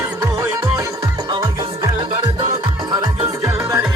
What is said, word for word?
Boy boy, hava güzel garda, kara göz gel beri.